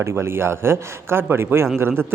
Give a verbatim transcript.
காட்பாடி வழியாக காட்பாடி போய் அங்கேருந்து